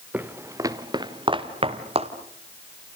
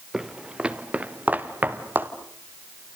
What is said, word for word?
(no speech)